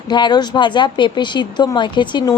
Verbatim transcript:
ঢ্যাঁড়স ভাজা, পেঁপে সিদ্ধ মেখেছি নুন